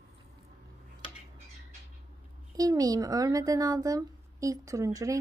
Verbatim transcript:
İlmeğimi örmeden aldım. İlk turuncu renk